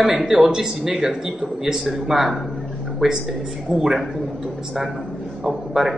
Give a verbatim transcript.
Oggi si nega il titolo di esseri umani a queste figure appunto che stanno a occupare